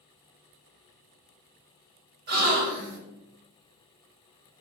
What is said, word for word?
(no speech)